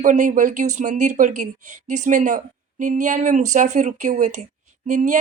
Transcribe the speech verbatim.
पर नहीं बल्कि उस मंदिर पर गिरी जिसमें निन्यानवे मुसाफिर रुके हुए थे। निन्यानवे